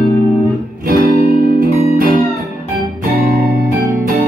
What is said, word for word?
(no speech)